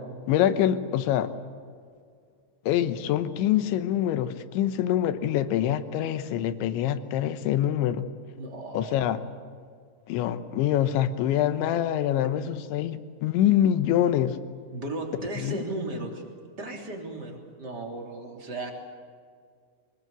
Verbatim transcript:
Mira que, el- o sea, ey, son quince números, quince números, y le pegué a trece, le pegué a trece números. O No. sea, Dios mío, o sea, estuve a nada de ganarme esos seis mil millones. Bro, trece números. Trece números. No, bro. O sea,